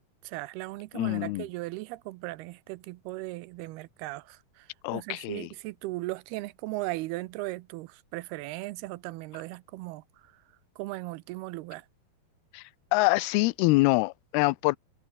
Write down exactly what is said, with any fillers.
O sea, es la única manera que Mm, yo elija comprar en este tipo de, de mercados. No sé ok. si, si tú los tienes como de ahí dentro de tus preferencias o también lo dejas como, como en último lugar. Ah, sí y no. Ah,